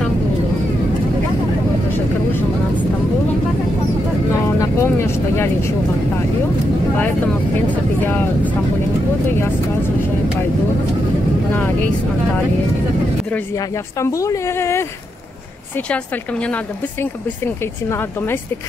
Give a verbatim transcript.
Стамбулу. Уже кружим над Стамбулом. Но напомню, что я лечу в Анталию, поэтому, в принципе, я в Стамбуле не буду, я сразу же пойду на рейс в Анталии. Друзья, я в Стамбуле. Сейчас только мне надо быстренько-быстренько идти на доместик